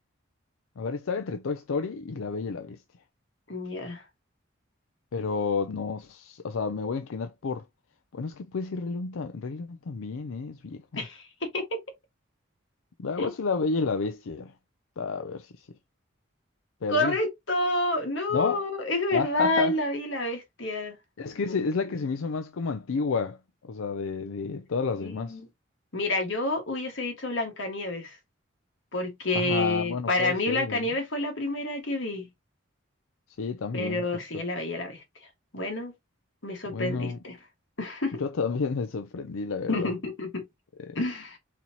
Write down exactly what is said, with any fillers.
A ver, estaba entre Toy Story y La Bella y la Bestia. Ya. Pero no, s- o sea, me voy a inclinar por... Bueno, es que puede ser Rey León, ta- Rey León también, ¿eh? Es viejo. Vamos a La Bella y la Bestia. A ver si sí. Perdí. Correcto, ¿No? no, es verdad, es la Bella y la Bestia. Es que se- es la que se me hizo más como antigua. O sea, de, de todas las demás. Sí. Mira, yo hubiese dicho Blancanieves, Ajá, porque bueno, para puede mí ser, ¿eh? Blancanieves fue la primera que vi, Sí, también, pero sí, es justo. la Bella y la Bestia. Bueno, me Bueno, sorprendiste. yo también me sorprendí, la verdad. Eh,